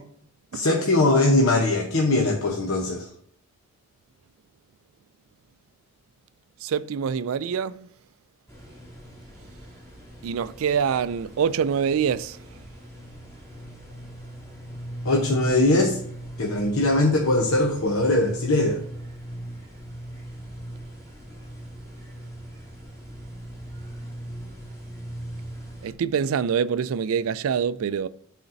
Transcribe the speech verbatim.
Séptimo mes Di María. ¿Quién viene después entonces? Séptimo es Di María. Y nos quedan ocho, nueve, diez. ocho, nueve, diez, que tranquilamente pueden ser jugadores brasileños. Estoy pensando, eh, por eso me quedé callado, pero